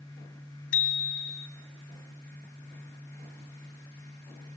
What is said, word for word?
(no speech)